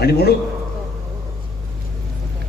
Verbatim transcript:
आणि म्हणून